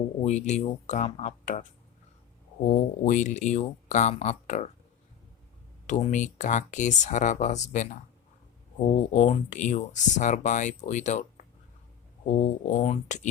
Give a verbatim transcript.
will you come after? Who will you come after? তুমি কাকে ছাড়া বাঁচবে না? Who won't you survive without? Who won't